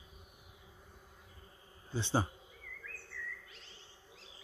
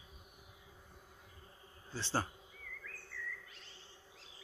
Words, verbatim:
Listen.